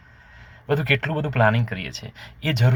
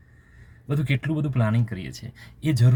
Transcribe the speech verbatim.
બધું કેટલું બધું પ્લાનિંગ કરીએ છીએ એ જરૂર